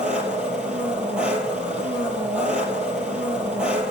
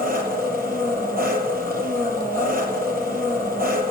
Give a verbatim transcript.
(no speech)